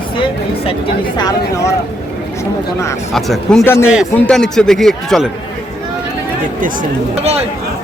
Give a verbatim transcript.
এই সাইডটা নিচ্ছে আরো নেওয়ার সম্ভাবনা আছে। আচ্ছা, কোনটা নিয়ে কোনটা নিচ্ছে দেখি একটু চলেন দেখতেছেন।